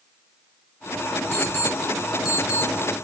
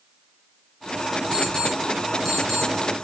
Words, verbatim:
(no speech)